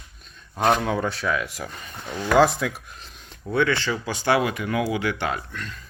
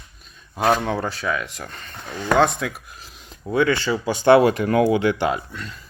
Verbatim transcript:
гарно вращається. Власник вирішив поставити нову деталь.